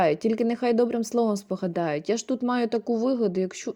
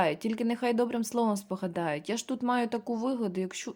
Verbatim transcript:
Тільки нехай добрим словом спогадають. Я ж тут маю таку вигоду, якщо